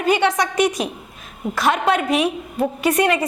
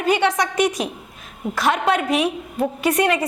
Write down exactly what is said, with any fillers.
भी कर सकती थी, घर पर भी वो किसी न किसी